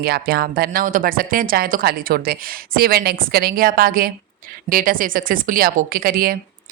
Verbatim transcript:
आप यहाँ भरना हो तो भर सकते हैं, चाहे तो खाली छोड़ दें। सेव एंड नेक्स्ट करेंगे आप आगे। डेटा सेव सक्सेसफुली, आप ओके करिए।